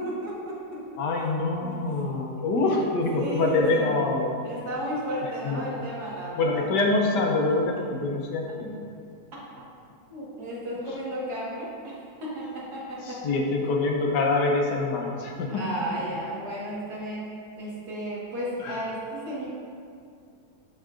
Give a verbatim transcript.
Ay, no. Uf, súper Sí, leve, no. está muy fuerte, ¿no? El tema, la Bueno, estoy verdad. almorzando, yo creo que tú, yo no estoy aquí. ¿Estás comiendo carne? Sí, estoy comiendo cadáveres de ese animal. Ah, ya, bueno, está bien. Este, pues a este señor